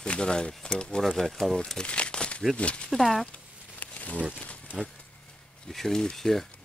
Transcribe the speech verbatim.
собираешь, что урожай хороший. Видно? Да. Вот. Так. Еще не все